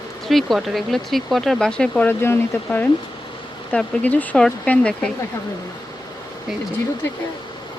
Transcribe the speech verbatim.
Three quarter, এগুলো three quarter বাসায় পরার জন্য নিতে পারেন। তারপর কিছু শর্ট প্যান্ট দেখাই, জিরো থেকে